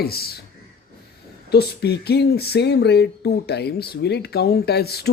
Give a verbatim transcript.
twice. So speaking same rate two times, will it count as two?